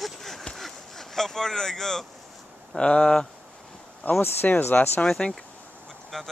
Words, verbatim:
How far did I go? Uh, almost the same as last time, I think.